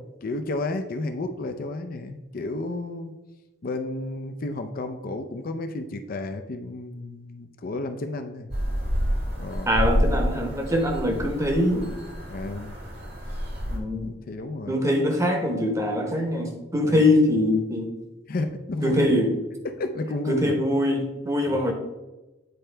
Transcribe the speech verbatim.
Kiểu châu Á, kiểu Hàn Quốc là châu Á nè, kiểu bên phim Hồng Kông cổ cũng có mấy phim truyện tà, phim của Lâm Chánh Anh nè. Ờ, À, Lâm Chánh Anh hả? Lâm Chánh Anh là cương thi. à, Ừ. thì đúng rồi. Cương thi nó khác, còn trừ tà nó khác nha. Cương thi thì, thì Nó cương vui, thi nó cũng cương vui. thi vui vui nhưng mà hồi